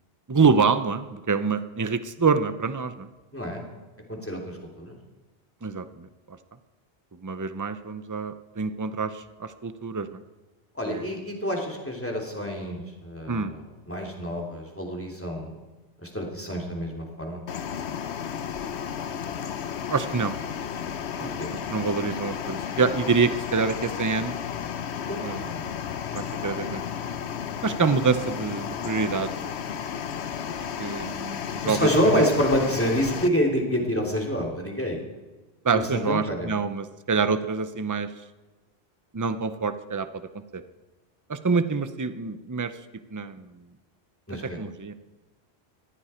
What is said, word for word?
global, não é? Porque é uma enriquecedor, não é? Para nós, não é? Não é? Acontecer outras culturas. Exatamente, lá está. Uma vez mais vamos a, de encontro às, às culturas, não é? Olha, e, e tu achas que as gerações Hum. eh, mais novas valorizam as tradições da mesma forma? Acho que não. Porquê? Acho que não valorizam as coisas. E, e diria que se calhar daqui a cem anos hum, vai ser cada vez menos. Acho que há mudança de, de prioridades. Que os O São jovens João vai-se forma dizer isso, ninguém, ninguém tira o São João, a ninguém. Pá, o São João acho que não, mas se calhar outras assim mais não tão fortes, se calhar pode acontecer. Acho que estou muito imersivo, imersos tipo na, na Mas que tecnologia.